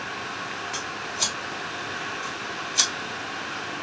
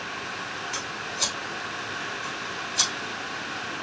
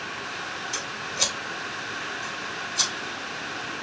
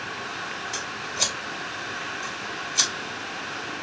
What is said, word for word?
(no speech)